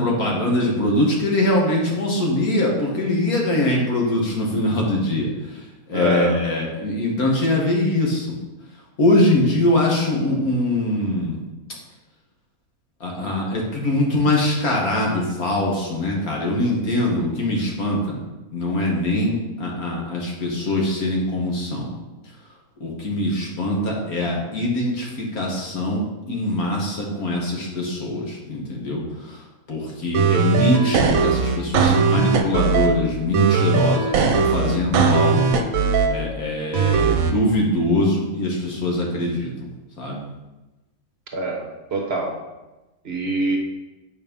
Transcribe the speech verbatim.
propagandas de produtos que ele realmente consumia, porque ele ia ganhar em produtos no final do dia. É, então tinha a ver isso. Hoje em dia eu acho um, a, a, é tudo muito mascarado, falso, né, cara? Eu não entendo. O que me espanta não é nem a, a, as pessoas serem como são. O que me espanta é a identificação em massa com essas pessoas, entendeu? Porque é nítido que essas pessoas são manipuladoras, mentirosas, estão fazendo algo é, é, duvidoso e as pessoas acreditam, sabe? É, total. E